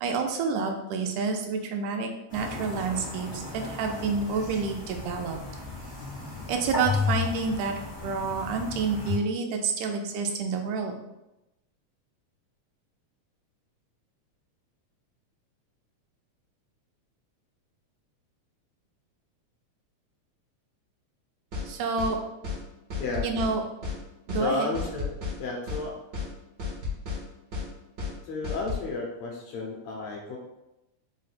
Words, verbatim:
I also love places with dramatic natural landscapes that have been overly developed. It's about finding that raw, untamed beauty that still exists in the world. So, Yeah. you know, go So ahead. answer, yeah. So to answer your question, I